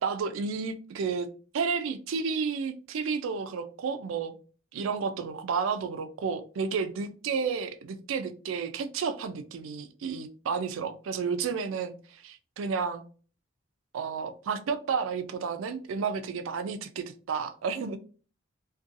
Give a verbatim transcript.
나도 이, 그, 테레비, 티비, 티비도 그렇고, 뭐, 이런 것도 그렇고, 만화도 그렇고, 되게 늦게, 늦게, 늦게 캐치업한 느낌이 이- 많이 들어. 그래서 요즘에는 그냥, 어, 바뀌었다라기보다는 음악을 되게 많이 듣게 됐다.